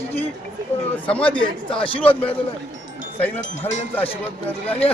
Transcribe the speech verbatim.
जी समाधी आहे तिचा आशीर्वाद मिळालेला आहे, साईनाथ महाराजांचा आशीर्वाद मिळालेला आणि